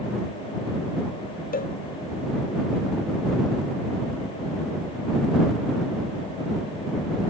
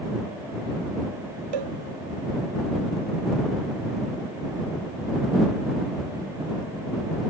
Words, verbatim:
(no speech)